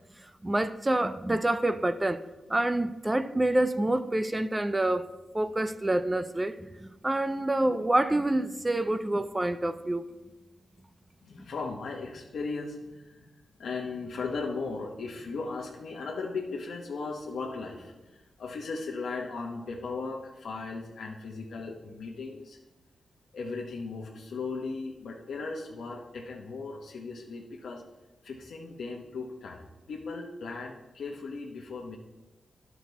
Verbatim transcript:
much uh, touch of a button, and that made us more patient and uh, focused learners, right? And uh, what you will say about your point of view? from my experience. And furthermore, if you ask me, another big difference was work life. Offices relied on paperwork, files, and physical meetings. Everything moved slowly, but errors were taken more seriously because fixing them took time. People planned carefully before